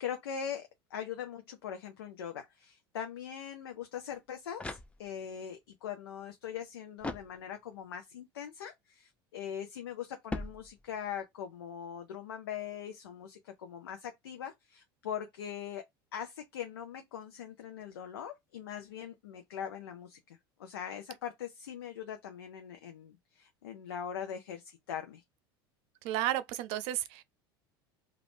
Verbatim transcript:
creo que ayuda mucho, por ejemplo, en yoga. También me gusta hacer pesas, eh, y cuando estoy haciendo de manera como más intensa, eh, sí me gusta poner música como drum and bass o música como más activa, porque hace que no me concentre en el dolor y más bien me clave en la música. O sea, esa parte sí me ayuda también en, en, en la hora de ejercitarme. Claro, pues entonces